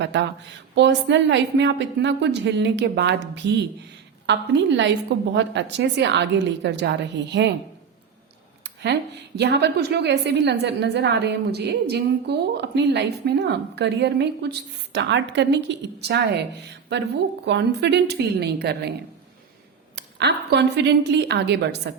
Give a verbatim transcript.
पता। Personal life में आप इतना कुछ झेलने के बाद भी अपनी लाइफ को बहुत अच्छे से आगे लेकर जा रहे हैं हैं यहाँ पर कुछ लोग ऐसे भी नजर नजर आ रहे हैं मुझे, जिनको अपनी लाइफ में ना करियर में कुछ स्टार्ट करने की इच्छा है, पर वो कॉन्फिडेंट फील नहीं कर रहे हैं। आप कॉन्फिडेंटली आगे बढ़ सकते